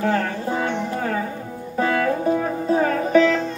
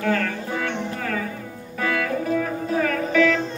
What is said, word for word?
(no speech)